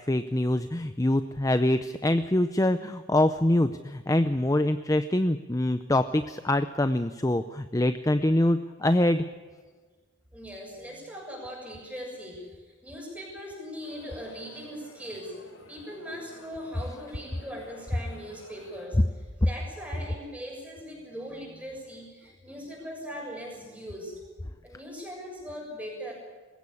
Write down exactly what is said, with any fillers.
fake news, youth habits, and future of news. And more interesting mm, topics are coming. So let's continue ahead. Yes, let's talk about literacy. Newspapers need uh, reading skills. People must know how to read to understand newspapers. That's why, in places with low literacy, newspapers are less used. News channels work better